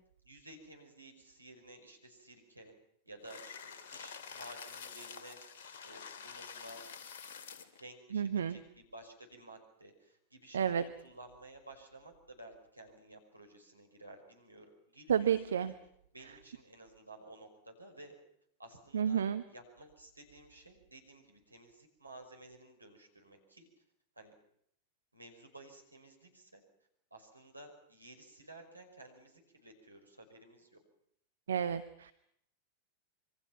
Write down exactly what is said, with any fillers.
yüzey temizleyicisi yerine işte sirke ya da macunun yerine bulunan denkleşebilecek bir başka bir madde gibi şeyler evet. kullanmaya başlamak da belki kendin yap projesine girer, bilmiyorum. Girmiyor. Tabii ki. Benim için en azından o noktada ve aslında hı hı. yapmak istediğim şey dediğim gibi temizlik malzemelerini dönüştürmek ki hani mevzu bahis temizlikse aslında yeri silerken kendimizi kirletiyoruz, haberimiz yok. Evet.